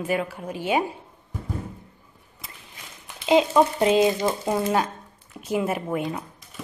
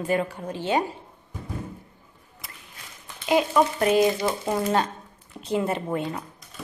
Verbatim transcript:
zero calorie, e ho preso un Kinder Bueno.